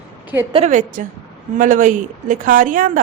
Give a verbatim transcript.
ਖੇਤਰ ਵਿੱਚ ਮਲਵਈ ਲਿਖਾਰੀਆਂ ਦਾ